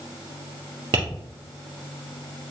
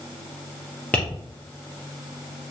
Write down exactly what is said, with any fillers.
(no speech)